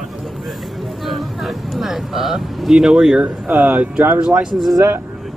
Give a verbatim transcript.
Do you know where your uh, driver's license is at?